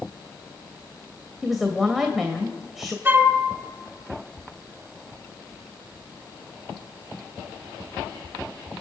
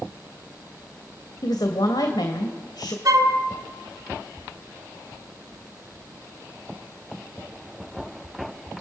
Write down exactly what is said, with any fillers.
He was a one-eyed man. Short.